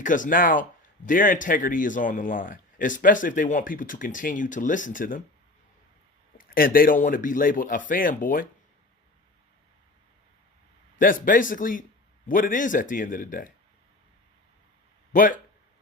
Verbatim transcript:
because now their integrity is on the line, especially if they want people to continue to listen to them and they don't want to be labeled a fanboy. That's basically what it is at the end of the day. But